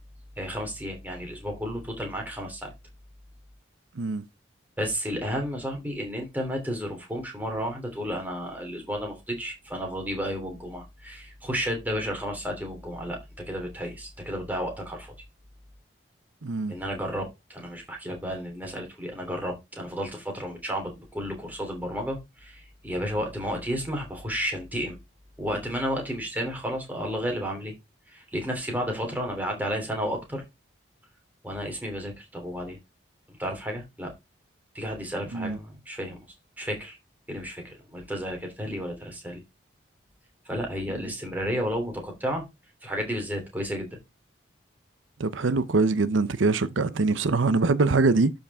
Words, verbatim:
آه، خمس ايام، يعني الاسبوع كله توتال معاك خمس ساعات. امم. بس الاهم يا صاحبي ان انت ما تظرفهمش مره واحده تقول انا الاسبوع ده ما فضيتش فانا فاضي بقى يوم الجمعه. خش قد يا باشا الخمس ساعات يوم الجمعه، لا انت كده بتهيس، انت كده بتضيع وقتك على الفاضي. امم. ان انا جربت، انا مش بحكي لك بقى ان الناس قالت لي، انا جربت، انا فضلت فتره متشعبط بكل كورسات البرمجه. يا باشا وقت ما وقتي يسمح بخش انتقم، وقت ما انا وقتي مش سامح خلاص الله غالب، اعمل ايه؟ لقيت نفسي بعد فتره انا بيعدي عليا سنه واكتر وانا اسمي بذاكر. طب وبعدين؟ طب بتعرف حاجه؟ لا. تيجي حد يسالك في حاجه، امم. مش فاهم اصلا، مش فاكر. ايه اللي مش فاكر؟ ولا انت ذاكرتها لي ولا درستها لي؟ فلا، هي الاستمراريه ولو متقطعه في الحاجات دي بالذات كويسه جدا. طب حلو، كويس جدا، انت كده شجعتني بصراحة، انا بحب الحاجة دي.